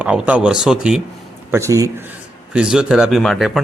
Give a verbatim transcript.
આવતા વર્ષોથી પછી ફિઝિયોથેરાપી માટે પણ